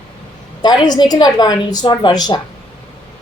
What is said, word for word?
That is Nikhil Advani, it's not Varsha.